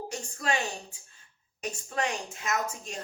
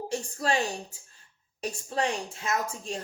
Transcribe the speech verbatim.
exclaimed, explained how to get